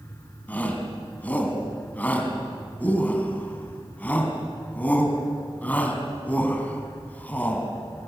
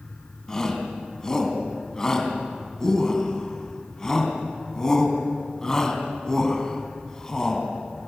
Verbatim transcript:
(no speech)